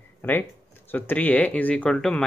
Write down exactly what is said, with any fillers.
right? So three a is equal to